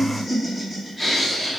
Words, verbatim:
(no speech)